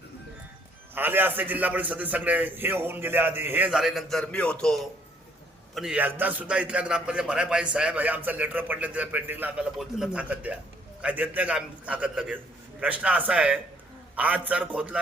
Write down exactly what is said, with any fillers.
आले असते जिल्हा परिषद सदस्य सगळे, हे होऊन गेले आधी, हे झाल्यानंतर मी होतो, पण एकदा सुद्धा इथल्या ग्रामपंचायत म्हणाय पाहिजे साहेब हे आमचं लेटर पडले त्या पेंडिंगला, आम्हाला बोलतेला ताकद द्या. काय देत नाही का आम्ही ताकद लगेच. प्रश्न असा आहे आज जर खोदला